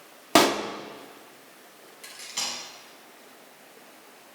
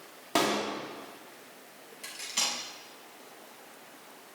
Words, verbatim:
(no speech)